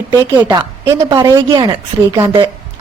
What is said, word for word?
ഇട്ടേക്കേട്ട എന്ന് പറയുകയാണ് ശ്രീകാന്ത്.